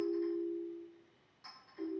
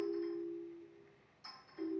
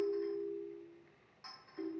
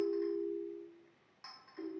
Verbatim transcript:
(no speech)